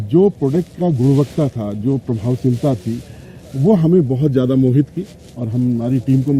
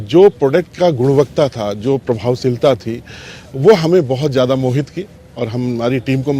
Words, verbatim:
जो प्रोडक्ट का गुणवत्ता था, जो प्रभावशीलता थी, वो हमें बहुत ज़्यादा मोहित की और हमारी टीम को